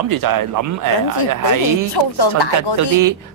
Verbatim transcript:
諗住就係諗誒喺信吉嗰啲